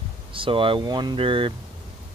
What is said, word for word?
So I wondered